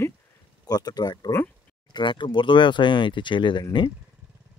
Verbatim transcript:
కొత్త tractor tractor బురద వ్యవసాయం అయితే చేయలేదండి.